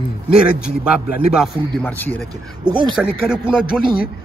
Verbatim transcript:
ne yɛrɛ jeli b'a bila ne b'a furu démarche yɛrɛ kɛ o ko wusa ni kare kunna joli ye